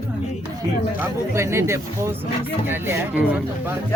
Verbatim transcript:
Babu kwenye deposit signalé